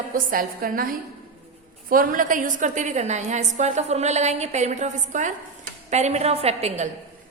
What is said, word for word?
आपको सॉल्व करना है, फॉर्मूला का यूज करते हुए करना है। यहाँ स्क्वायर का फॉर्मूला लगाएंगे, perimeter of square, perimeter of rectangle.